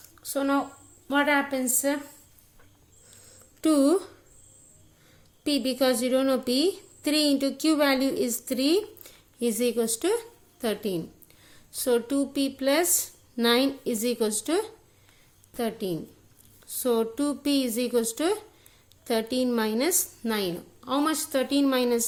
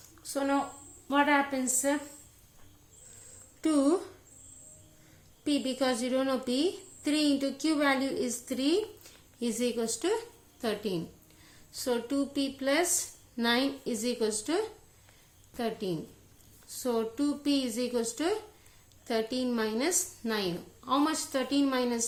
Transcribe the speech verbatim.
So now what happens? two P, because you don't know P, three into Q value is three, is equals to thirteen. So two P plus nine is equals to thirteen. So two P is equals to thirteen minus nine. How much thirteen minus